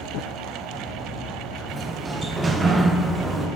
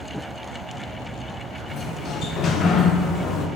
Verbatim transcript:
(no speech)